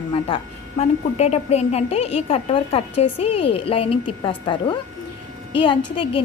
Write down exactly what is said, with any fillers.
అనమాట. మనం కుట్టేటప్పుడు ఏంటంటే ఈ కట్ వర్క్ కట్ చేసి లైనింగ్ తిప్పేస్తారు. ఈ అంచు దగ్గర